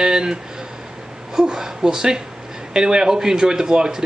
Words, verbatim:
and whew, we'll see. Anyway, I hope you enjoyed the vlog today.